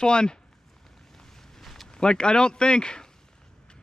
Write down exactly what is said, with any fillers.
one. Like, I don't think